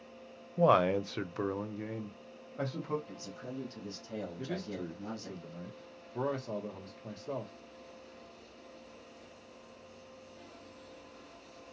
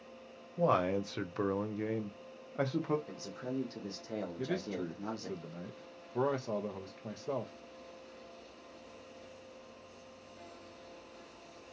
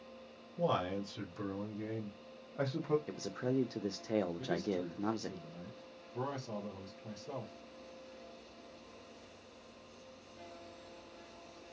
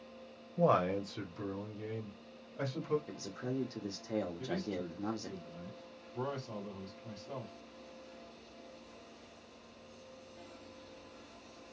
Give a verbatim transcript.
Why, answered Burlingame, I suppose it was a prelude to this tale, which I give, not as a knight, for I saw the host myself.